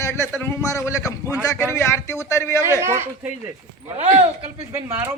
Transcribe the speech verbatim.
એટલે તને હું મારા ઓલે કમ પૂંજા કરવી આરતી ઉતારવી હવે ખોટું થઈ જશે. કલ્પેશભાઈ મારો